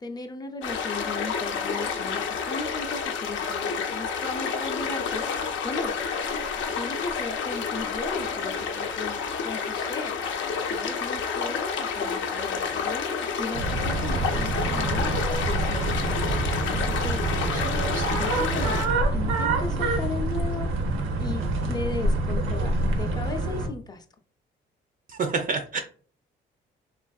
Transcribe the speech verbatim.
tener una relación con la integral es un que quieres para obligarte, bueno, tienes que ser consciente de que lo que haces con tu ser, ¿sabes? No es todo y no te soltar el miedo y le des controlar de cabeza y sin casco.